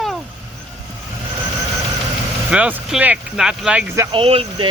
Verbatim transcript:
First click, not like the old days.